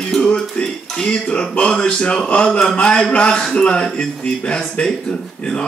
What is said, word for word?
Beauty, Kidra, Bonner, Shel, Olam, my Rachla, in the best baker, you know.